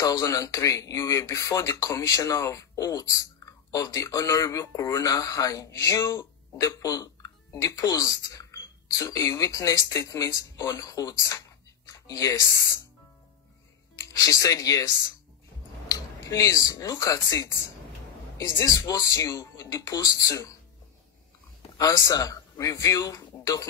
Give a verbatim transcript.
thousand three, you were before the Commissioner of Oaths of the Honorable Corona, and you depo deposed to a witness statement on oath. Yes. She said yes. Please look at it. Is this what you deposed to? Answer. Review document.